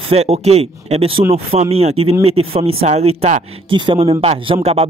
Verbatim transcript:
fait OK et bien sous nos familles qui viennent mettre famille ça à l'état qui fait moi même pas j'aime capable